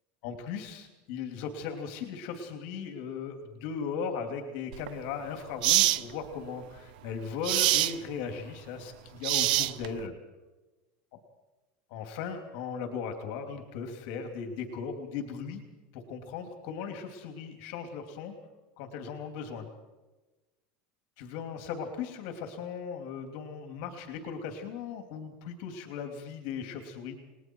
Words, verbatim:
En plus, ils observent aussi les chauves-souris euh, dehors avec des caméras infrarouges pour voir comment elles volent et réagissent à ce qu'il y a autour d'elles. Enfin, en laboratoire, ils peuvent faire des décors ou des bruits pour comprendre comment les chauves-souris changent leur son quand elles en ont besoin. Tu veux en savoir plus sur la façon euh, dont marche l'écolocation ou plutôt sur la vie des chauves-souris?